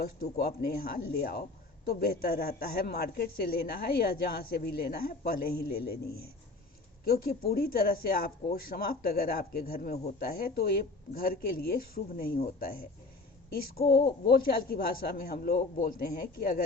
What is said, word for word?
वस्तु को अपने यहाँ ले आओ तो बेहतर रहता है। मार्केट से लेना है या जहाँ से भी लेना है पहले ही ले लेनी है, क्योंकि पूरी तरह से आपको समाप्त अगर आपके घर में होता है तो ये घर के लिए शुभ नहीं होता है। इसको बोलचाल की भाषा में हम लोग बोलते हैं कि अगर